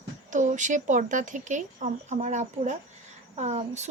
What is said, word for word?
তো সে পর্দা থেকেই আম আমার আপুরা আ